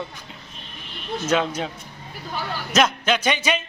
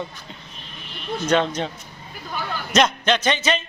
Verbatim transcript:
যাক যাক যা যা ছেই ছেই